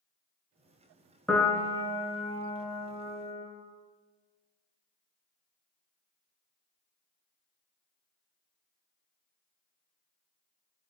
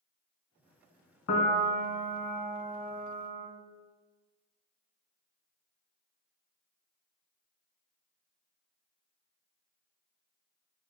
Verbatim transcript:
(no speech)